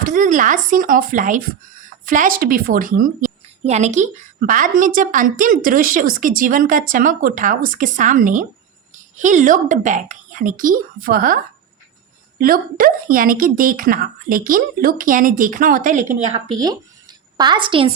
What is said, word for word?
फिर the last scene of life flashed before him, यानी कि बाद में जब अंतिम दृश्य उसके जीवन का चमक उठा उसके सामने, ही लुक्ड बैक, यानी कि वह लुक्ड यानी कि देखना, लेकिन लुक यानी देखना होता है, लेकिन यहाँ पे ये पास्ट टेंस